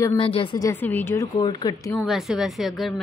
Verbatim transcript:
जब मैं जैसे जैसे वीडियो रिकॉर्ड करती हूँ वैसे वैसे अगर मैं